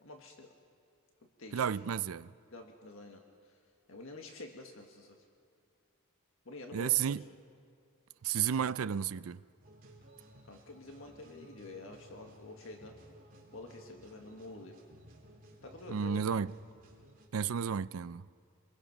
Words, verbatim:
Ama işte değil. Pilav gitmez ya. Pilav gitmez aynen. Ya bunun yanına hiçbir şey gitmez zaten. Bunun yanına... E sizin, sizin manitayla nasıl gidiyor? Kanka bizim manitayla iyi gidiyor ya. İşte o şeyden. Balıkesir'de ben de Muğla'dayım. Takılıyoruz. Hmm, ne zaman En son ne zaman gittin yanına?